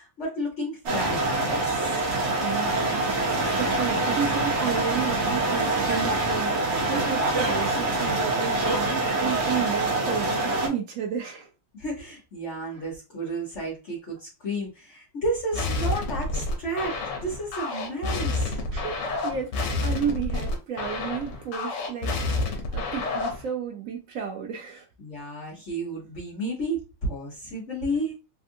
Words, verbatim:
but looking fabulous. Exactly. People online looking at them like they have thousands of photos and emails to each other. Yeah, and the squirrel sidekick would scream, "This is not abstract, this is a mess." Yes, and we had proudly posed like a Picasso would be proud. Yeah, he would be maybe, possibly.